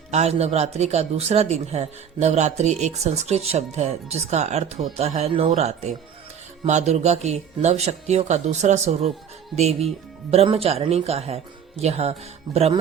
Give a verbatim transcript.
आज नवरात्रि का दूसरा दिन है। नवरात्रि एक संस्कृत शब्द है जिसका अर्थ होता है नौ रातें। माँ दुर्गा की नव शक्तियों का दूसरा स्वरूप देवी ब्रह्मचारिणी का है। यहाँ ब्रह्म